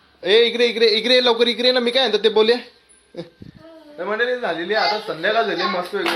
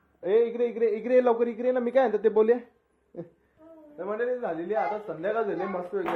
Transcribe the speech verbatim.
ए इकडे इकडे इकडे लवकर इकडे ना. मी काय म्हणतो ते बोलूया. मंडळी झालेली आता संध्याकाळ झाली मस्त.